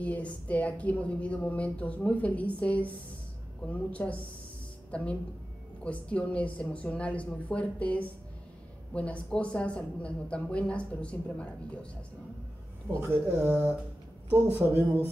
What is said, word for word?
Y este, aquí hemos vivido momentos muy felices, con muchas también cuestiones emocionales muy fuertes, buenas cosas, algunas no tan buenas, pero siempre maravillosas, ¿no? Ok, uh, todos sabemos